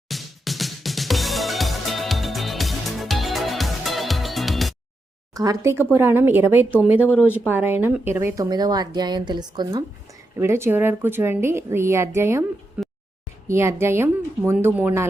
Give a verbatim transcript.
కార్తీక పురాణం ఇరవై తొమ్మిదవ రోజు పారాయణం ఇరవై తొమ్మిదవ అధ్యాయం తెలుసుకుందాం. వీడియో చివరి వరకు చూడండి. ఈ అధ్యాయం ఈ అధ్యాయం ముందు మూడు నాలుగు